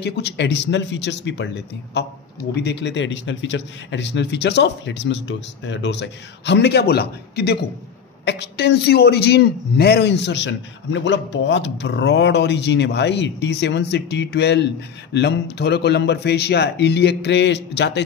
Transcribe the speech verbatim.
के कुछ additional features भी पढ़ लेते हैं, अब वो भी देख लेते हैं। Additional features additional features of लेटिसिमस डोर्साई। हमने क्या बोला कि देखो एक्सटेंसिव ओरिजिन, नैरो इंसर्शन, हमने बोला बहुत ब्रॉड ओरिजिन है भाई, टी सेवन से टी ट्वेल्व, लंब थोरेकोलंबर फेशिया, इलियक क्रेस्ट, जाते